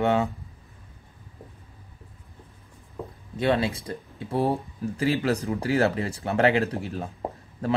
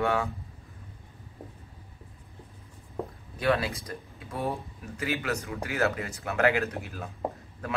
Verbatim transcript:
ஓகேவா? நெக்ஸ்ட்டு இப்போது இந்த த்ரீ ப்ளஸ் ரூட் த்ரீ இதை அப்படியே வச்சுக்கலாம், ப்ராக்கெட்டை தூக்கிடலாம்.